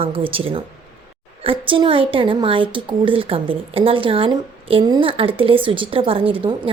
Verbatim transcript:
പങ്കുവച്ചിരുന്നു. അച്ഛനുമായിട്ടാണ് മായയ്ക്ക് കൂടുതൽ കമ്പനി. എന്നാൽ ഞാനും എന്ന് അടുത്തിടെ സുചിത്ര പറഞ്ഞിരുന്നു